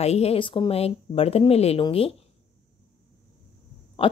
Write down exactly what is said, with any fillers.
आई है इसको मैं एक बर्तन में ले लूँगी और